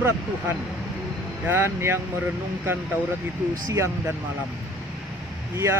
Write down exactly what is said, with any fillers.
surat Tuhan dan yang merenungkan Taurat itu siang dan malam. Ia